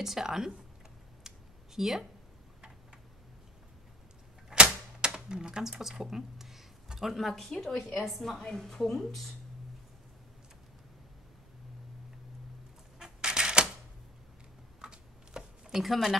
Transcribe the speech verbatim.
Mitte an. Hier. Mal ganz kurz gucken. Und markiert euch erstmal einen Punkt. Den können wir nach